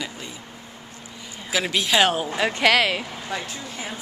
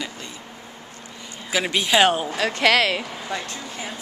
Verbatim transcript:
Going to be held. Okay. By two hands.